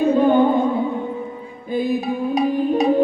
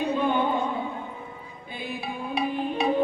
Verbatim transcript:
এই দুনিয়া